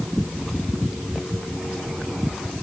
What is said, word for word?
(no speech)